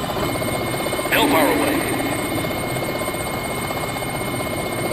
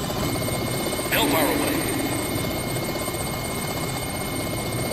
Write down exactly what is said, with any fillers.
Help our way.